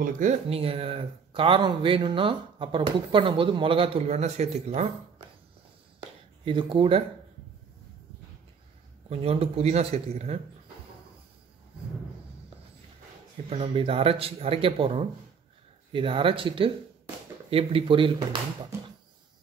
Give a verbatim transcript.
உங்களுக்கு நீங்கள் காரம் வேணும்னா அப்புறம் குக் பண்ணும்போது மிளகாத்தூள் வேணால் சேர்த்துக்கலாம். இது கூட கொஞ்சோண்டு புதினா சேர்த்துக்கிறேன். இப்போ நம்ம இதை அரைச்சி அரைக்க போகிறோம். இதை அரைச்சிட்டு எப்படி பொரியல் பண்ணுறதுன்னு பார்க்கலாம்.